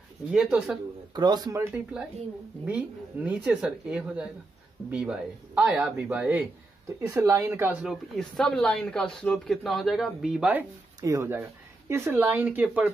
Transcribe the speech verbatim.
ये तो sir cross multiply B, नीचे सर ए हो जाएगा, बी बाय आया बी बाय ए। तो इस लाइन का स्लोप, इस सब लाइन का स्लोप कितना हो जाएगा, बी बाय ए हो जाएगा। इस लाइन के पर